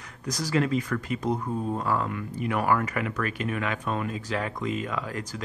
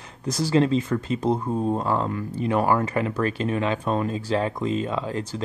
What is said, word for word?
This is going to be for people who, um, you know, aren't trying to break into an iPhone exactly. Uh, it's